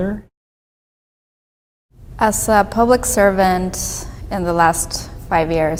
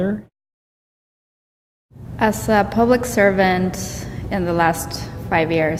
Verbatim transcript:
As a public servant in the last five years,